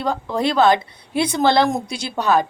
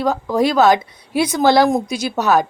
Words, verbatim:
वहिवाट हीच मलंग मुक्तीची पहाट.